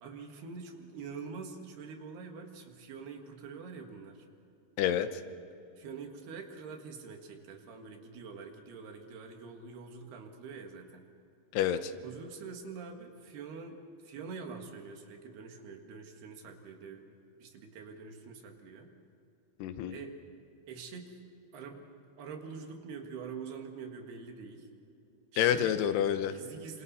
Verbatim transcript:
Abi ilk filmde çok inanılmaz şöyle bir olay var. Şimdi Fiona'yı kurtarıyorlar ya bunlar. Evet. Fiona'yı kurtararak krala teslim edecekler falan, böyle gidiyorlar gidiyorlar gidiyorlar. Yol, yolculuk anlatılıyor ya zaten. Evet. Yolculuk sırasında abi Fiona'nın Fiona yalan söylüyor sürekli, dönüşmüyor. Dönüştüğünü saklıyor. Dev, işte bir deve dönüştüğünü saklıyor. Hı hı. E, eşek ara, ara buluculuk mu yapıyor, ara bozanlık mı yapıyor belli değil. Evet evet, Şeyle orası öyle. gizli gizli